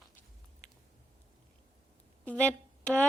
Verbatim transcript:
Ve